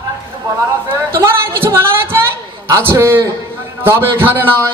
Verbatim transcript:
তোমার আর কিছু বলার আছে? আছে, তবে এখানে নয়।